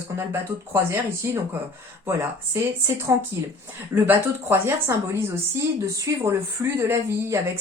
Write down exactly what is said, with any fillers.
Parce qu'on a le bateau de croisière ici, donc euh, voilà, c'est tranquille. Le bateau de croisière symbolise aussi de suivre le flux de la vie avec